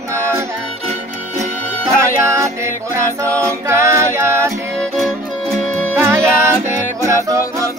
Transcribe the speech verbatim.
Cállate, corazón, cállate. Cállate, corazón, no